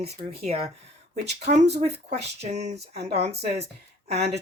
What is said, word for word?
through here, which comes with questions and answers and a